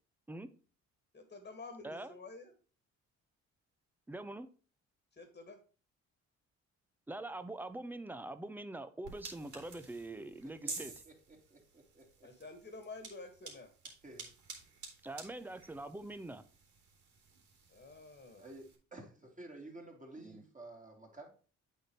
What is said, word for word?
Cheikh dama am شوية ده منو Cheikh ده لا لا ابو ابو منا ابو منا هو بس متربي في ليك ستيت عشان كده ما عنده اكسن ما عنده اكسن ابو منا اه Safira, are you going to believe uh, Makan?